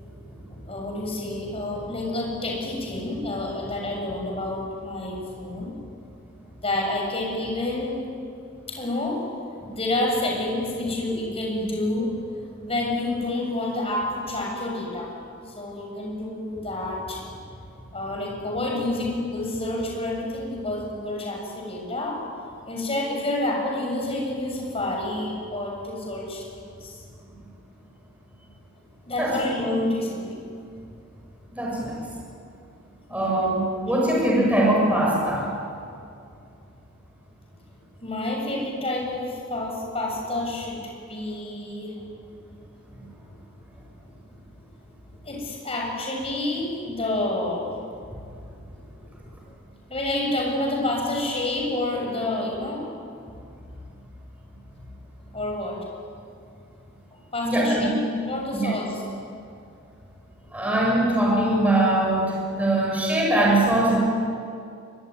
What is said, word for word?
uh, what do you say, uh, like a techie thing uh, that I learned about my phone, that I can even, you know, there are settings which you, you can do when you don't want the app to track your data. So you can do that, uh, like avoid using Google search for everything because Google tracks your data. Instead, if you're an Apple user, you can use Safari or to search things. That's what I learned recently. That's nice. Um, what's your favorite type of pasta? My favorite type of pas- pasta should be. It's actually the. I mean, are you talking about the pasta shape or the, you know, or what? Pasta Yeah. shape, not the Yes. sauce. I'm talking about the shape and sauce.